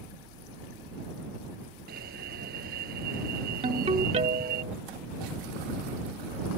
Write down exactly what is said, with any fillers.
(no speech)